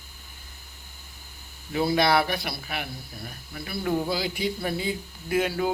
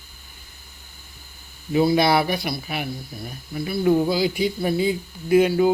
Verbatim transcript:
ดวงดาวก็สำคัญนะมันต้องดูว่าทิศวันนี้เดือนดู